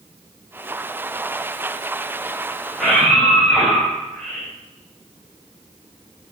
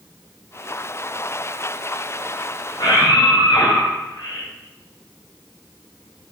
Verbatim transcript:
(no speech)